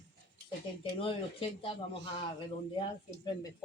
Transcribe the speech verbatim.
setenta y nueve, ochenta, vamos a redondear, siempre es mejor.